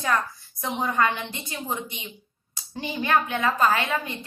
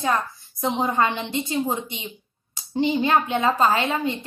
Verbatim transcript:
समोर हा नंदीची मूर्ती नेहमी आपल्याला पाहायला मिळते।